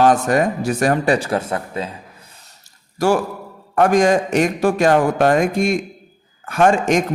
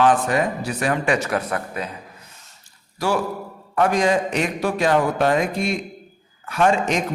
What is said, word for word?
मास है जिसे हम टच कर सकते हैं। तो अब यह एक तो क्या होता है कि हर एक